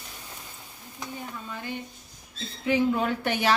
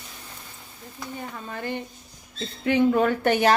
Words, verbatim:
देखिए ये हमारे स्प्रिंग रोल तैयार